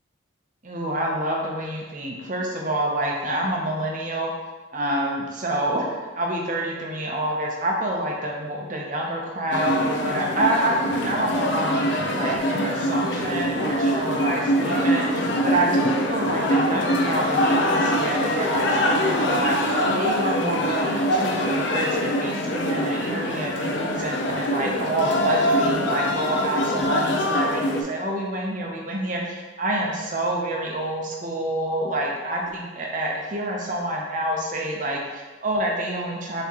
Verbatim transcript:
Ooh, I love the way you think. First of all, like, I'm a millennial, um, so I'll be thirty-three in August. I feel like the mo the younger crowd or whatever I I I don't know if I'm even making an assumption or a generalized statement, but I do feel like the younger crowd needs education. Like, they know the newspapers and they see it in the internet news and and, like, all BuzzFeed, like, all the celebrity stuff, and they say, "Oh, we went here, we went here." I am so very old school. Like, I think, uh, uh, hearing someone now say, like, "Oh, that they only travel"